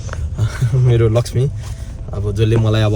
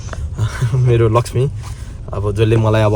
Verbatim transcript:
मेरो लक्ष्मी अब जसले मलाई अब